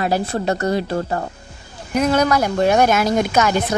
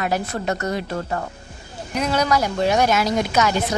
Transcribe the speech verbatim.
നാടൻ ഫുഡൊക്കെ കിട്ടും കേട്ടോ. നിങ്ങൾ മലമ്പുഴ വരാണെങ്കിൽ ഒരു കാര്യം